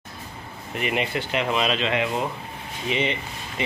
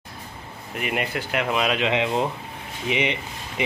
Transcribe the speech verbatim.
तो जी next step हमारा जो है वो ये